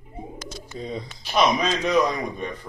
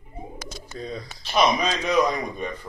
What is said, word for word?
Yeah. Oh man, no, I didn't want to do that